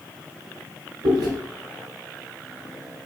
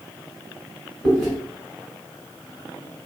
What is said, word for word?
(no speech)